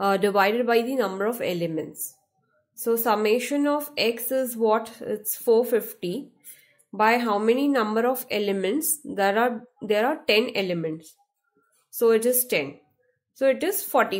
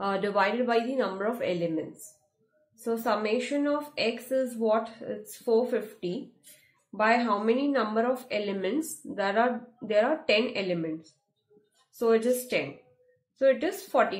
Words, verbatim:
uh, divided by the number of elements. So summation of x is what? It's four hundred fifty. By how many number of elements? There are there are ten elements. So it is ten. So it is forty.